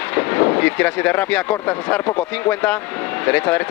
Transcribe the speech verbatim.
Izquierda siete rápida, corta, César, poco cincuenta. Derecha, derecha.